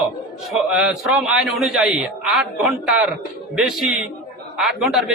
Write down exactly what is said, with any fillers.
শ্রম আইন অনুযায়ী আট ঘন্টার বেশি আট ঘন্টার